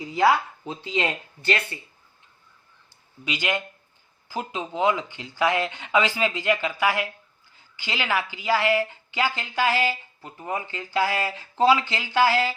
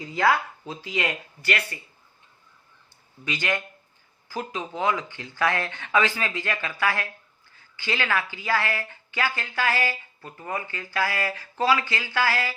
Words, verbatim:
क्रिया होती है। जैसे विजय फुटबॉल खेलता है। अब इसमें विजय करता है, खेलना क्रिया है, क्या खेलता है? फुटबॉल खेलता है। कौन खेलता है?